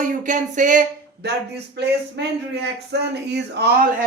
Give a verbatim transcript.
you can say that displacement reaction is all